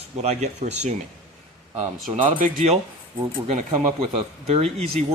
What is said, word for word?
what I get for assuming. Um, so not a big deal. We're, we're going to come up with a very easy